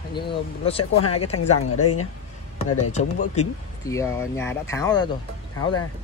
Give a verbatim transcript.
Nhưng nó sẽ có hai cái thanh rằng ở đây nhé, là để chống vỡ kính. Thì uh, nhà đã tháo ra rồi, tháo ra